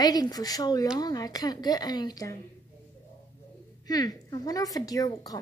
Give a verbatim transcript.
Waiting for so long, I can't get anything. Hmm, I wonder if a deer will come.